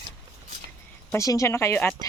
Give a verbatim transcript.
Pasensya na kayo at